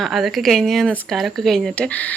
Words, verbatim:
അതൊക്കെ കഴിഞ്ഞ് നിസ്കാരമൊക്കെ കഴിഞ്ഞിട്ട്